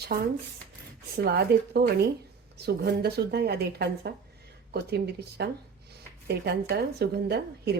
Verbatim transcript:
छान स्वाद येतो आणि सुगंध सुद्धा या देठांचा, कोथिंबीरीच्या देठांचा सुगंध हिरव्या